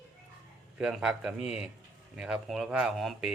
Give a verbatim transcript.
เครื่องผักก็มีนี่ครับโหระพาหอมเปร